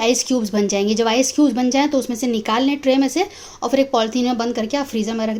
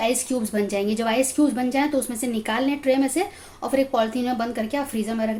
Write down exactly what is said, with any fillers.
Ice cubes बन जाएंगे। जब आइस क्यूब्स बन जाएं तो उसमें से निकाल लें ट्रे में से और फिर एक पॉलीथीन में बंद करके आप फ्रीज़र में रख